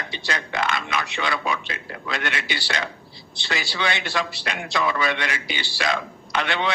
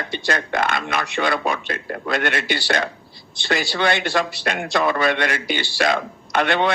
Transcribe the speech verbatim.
I'm not sure about it, whether it is a specified substance or whether it is uh, otherwise.